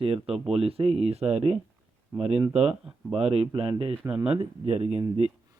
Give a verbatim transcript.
Last ఇయర్తో పోలిస్తే ఈసారి మరింత భారీ ప్లాంటేషన్ అన్నది జరిగింది.